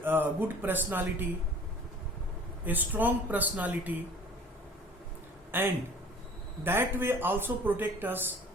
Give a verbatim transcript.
uh, good personality, a strong personality, and that way also protect us